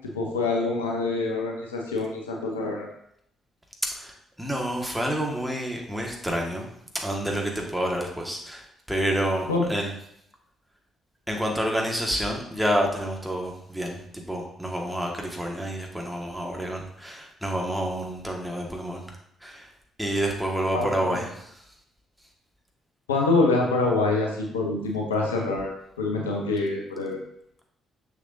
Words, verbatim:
Tipo, ¿fue algo más de organización y santo saber? No, fue algo muy, muy extraño, ah, de lo que te puedo hablar después. Pero Oh, en, en cuanto a organización, ya tenemos todo bien. Tipo, nos vamos a California y después nos vamos a Oregon. Nos vamos a un torneo de Pokémon. Y después vuelvo a ah, Paraguay. ¿cuándo volvés a Paraguay así por último para cerrar? Porque me tengo que ir en breve.